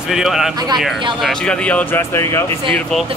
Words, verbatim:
video, and I'm Lumiere. Okay, she got the yellow dress. There you go. It's beautiful.